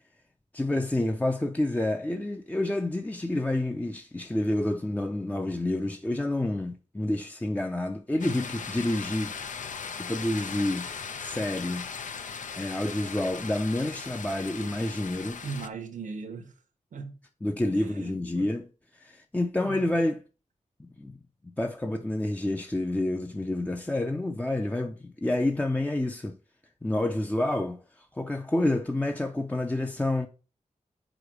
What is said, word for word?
Tipo assim, eu faço o que eu quiser. Ele, eu já desisti que ele vai es- escrever os outros no- novos livros. Eu já não, não deixo ser enganado. Ele viu que dirigir e produzir série é, audiovisual dá menos trabalho e mais dinheiro Mais dinheiro. do que livro hoje em dia. Então ele vai, vai ficar botando energia a escrever os últimos livros da série? Não vai, ele vai. E aí também é isso. No audiovisual, qualquer coisa, tu mete a culpa na direção.